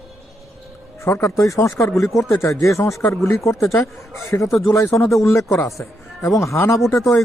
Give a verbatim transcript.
সরকার তো এই সংস্কারগুলি করতে চায়, যে সংস্কারগুলি করতে চায় সেটা তো জুলাই সনদে উল্লেখ করা আছে এবং হানা ভোটে তো